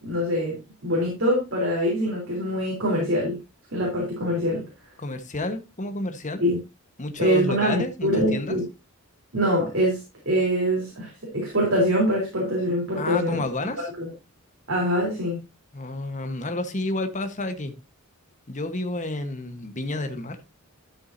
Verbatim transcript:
no sé, bonito para ir, sino que es muy comercial, en la parte comercial. ¿Comercial? ¿Cómo comercial? Sí. ¿Muchos Es locales? Buenaventura. ¿Muchas tiendas? No, es, es exportación para exportación, Ah, ¿como importación. aduanas? Ajá, sí. Ah, algo así igual pasa aquí. Yo vivo en Viña del Mar